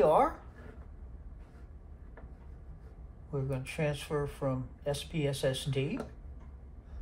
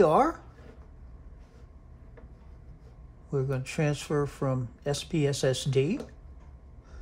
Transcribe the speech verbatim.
are. We're going to transfer from S P S S D